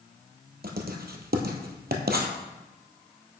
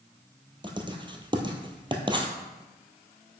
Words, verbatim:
(no speech)